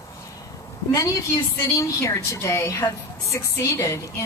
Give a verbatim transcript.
Many of you sitting here today have succeeded in